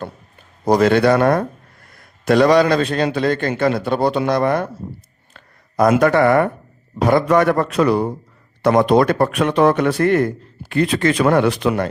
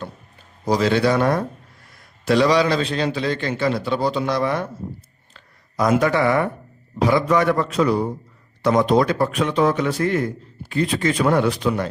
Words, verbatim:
ఓ వెర్రిదానా, తెల్లవారిన విషయం తెలియక ఇంకా నిద్రపోతున్నావా? అంతటా భరద్వాజ పక్షులు తమ తోటి పక్షులతో కలిసి కీచుకీచుమని అరుస్తున్నాయి.